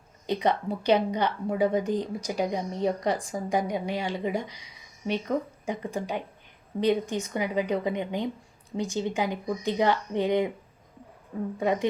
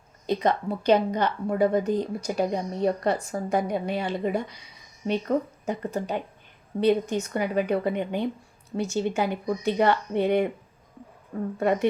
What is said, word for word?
ఇక ముఖ్యంగా మూడవది ముచ్చటగా మీ యొక్క సొంత నిర్ణయాలు కూడా మీకు దక్కుతుంటాయి. మీరు తీసుకున్నటువంటి ఒక నిర్ణయం మీ జీవితాన్ని పూర్తిగా వేరే ప్రతి